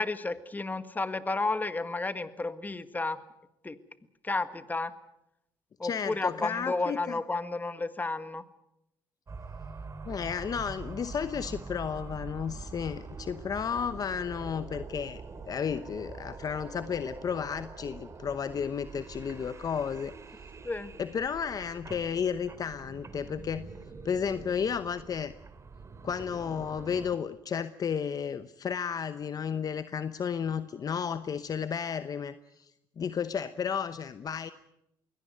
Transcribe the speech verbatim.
magari c'è chi non sa le parole che magari improvvisa, ti capita, oppure Certo, capita. abbandonano quando non le sanno. Eh, no, di solito ci provano, sì, ci provano perché, capito, eh, fra non saperle e provarci, prova a dire, metterci le due cose. Sì. E però è anche irritante perché, per esempio, io a volte quando vedo certe frasi, no, in delle canzoni noti- note, celeberrime, dico, cioè, però, cioè, vai.